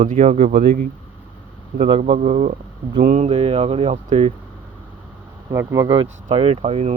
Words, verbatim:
ਵਧੀਆ ਅੱਗੇ ਵਧੇਗੀ ਅਤੇ ਲਗਭਗ ਜੂਨ ਦੇ ਆਖਰੀ ਹਫ਼ਤੇ ਲਗਭਗ ਸਤਾਈ ਅਠਾਈ ਨੂੰ